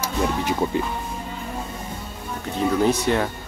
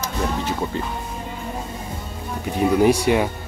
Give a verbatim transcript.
dari biji kopi. Tapi di Indonesia